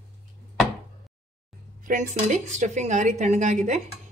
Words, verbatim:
Friends ನೋಡಿ stuffing ಆ ರೀತಿ ತಣ್ಣಗಾಗಿದೆ.